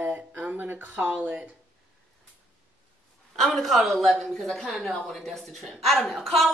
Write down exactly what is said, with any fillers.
I'm going to call it, I'm going to call it eleven because I kind of know I want to dust the trim. I don't know. Call